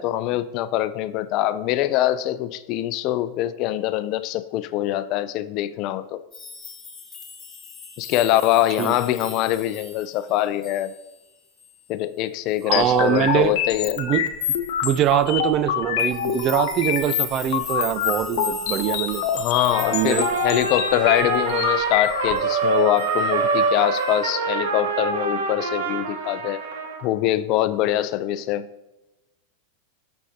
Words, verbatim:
तो हमें उतना फर्क नहीं पड़ता। मेरे ख्याल से कुछ तीन सौ रुपए के अंदर अंदर सब कुछ हो जाता है, सिर्फ देखना हो तो। उसके अलावा यहाँ भी हमारे भी जंगल सफारी है, फिर एक से एक हाँ रेस्टोरेंट मैंने तो होते ही है। गु, गुजरात में तो मैंने सुना भाई, गुजरात की जंगल सफारी तो यार बहुत ही बढ़िया। मैंने हाँ, और फिर हमने हेलीकॉप्टर राइड भी उन्होंने स्टार्ट किया, जिसमें वो आपको मूर्ति के आसपास हेलीकॉप्टर में ऊपर से व्यू दिखाते हैं। वो भी एक बहुत बढ़िया सर्विस है।